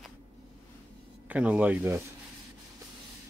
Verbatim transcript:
Kind of like that.